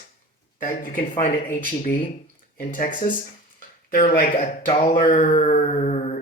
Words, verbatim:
that you can find at H E B in Texas. They're like a dollar